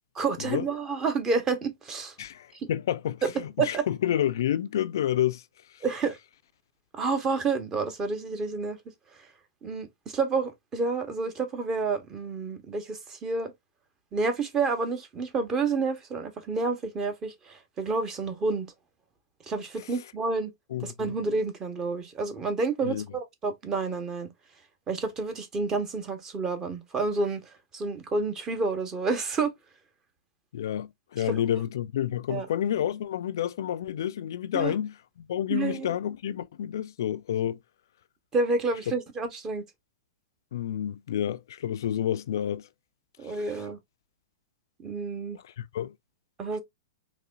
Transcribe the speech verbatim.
Guten Ne? Morgen. Ja, und schon wenn er noch reden könnte, wäre das Aufwachen. Oh, das war richtig, richtig nervig. Hm, ich glaube auch ja, also, ich glaube auch, wer hm, welches Tier nervig wäre, aber nicht nicht mal böse nervig, sondern einfach nervig, nervig, wäre, glaube ich, so 'n Hund. Ich glaube, ich würde nicht wollen, dass mein Hund reden kann, glaube ich. Also, man denkt, man würde Ne. ich glaube, nein, nein, nein. Weil ich glaube, da würde ich den ganzen Tag zulabern. Vor allem so 'n so 'n Golden Retriever oder so, weißt du? Ja, Ich ja, glaube ne, der wird auf jeden Fall kommen: ja. „Wann gehen wir raus? Wann machen wir das? Wann machen wir das? Und gehen wir Ja. dahin? Warum gehen wir nicht dahin? Okay, machen wir das.“ So, also Der wäre, glaube ich ich, glaube richtig anstrengend. Mhm, ja, ich glaube, es wäre so was in der Art. Oh ja. Hm. Okay, wa Aber